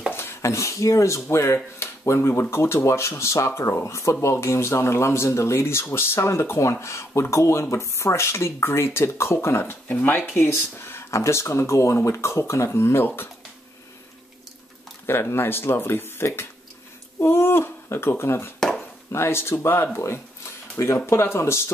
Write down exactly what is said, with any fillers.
And here is where, when we would go to watch soccer or football games down in Lumsden, the ladies who were selling the corn would go in with freshly grated coconut. In my case, I'm just going to go in with coconut milk. Get that nice, lovely, thick. Ooh, the coconut. Nice, too bad, boy. We're going to put that on the stove.